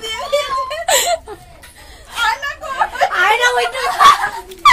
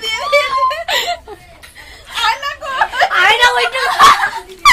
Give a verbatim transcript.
আয়না কই? আয়না ওইটা